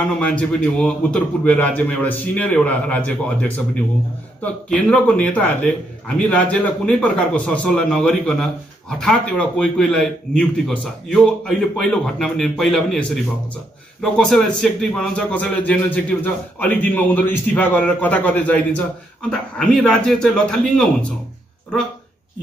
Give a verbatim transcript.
सानो मान्छे पनि हो, उत्तर पूर्वीय राज्यमा एउटा सिनियर एउटा राज्यको अध्यक्ष पनि हो। त केन्द्रको नेताहरूले हामी राज्यलाई कुनै प्रकारको सरसल्लाह नगरिकन हठात एउटा कोही कोहीलाई नियुक्ति गर्छ। यो अहिले पहिलो घटना पनि पहिला पनि यसरी भएको छ र कसैलाई सेक्रेटरी बनाउँछ, कसैलाई जेनरल सेक्रेटरी हुन्छ, अलिक दिनमा उनीहरू इस्तिफा गरेर कता कतै जाइदिन्छ। अन्त हामी राज्य चाहिँ लथालिङ्ग हुन्छौँ र